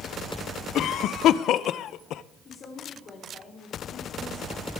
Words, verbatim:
Y son cincuenta en el